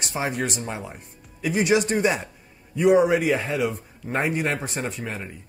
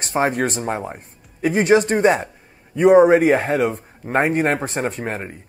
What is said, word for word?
five years in my life. If you just do that, you are already ahead of ninety-nine percent of humanity.